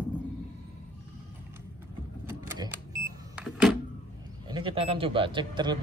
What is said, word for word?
Oke. Ini kita akan coba cek terlebih